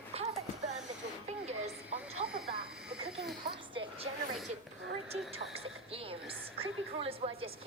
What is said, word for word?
Perfect to burn little fingers. On top of that, the cooking plastic generated pretty toxic fumes. Creepy crawlers were discontinued.